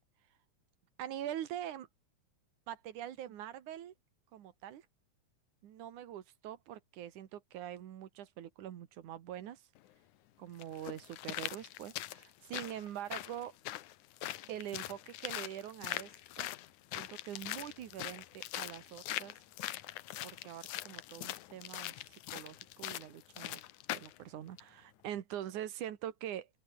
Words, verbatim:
A nivel de material de Marvel como tal, no me gustó porque siento que hay muchas películas mucho más buenas, como de superhéroes, pues. Sin embargo, el enfoque que le dieron a esto, siento que es muy diferente a las otras, porque abarca como todo un tema psicológico y la lucha de la persona. Entonces siento que